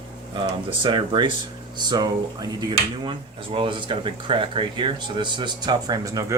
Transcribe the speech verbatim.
um, the center brace, so I need to get a new one, as well as it's got a big crack right here, so this, this top frame is no good.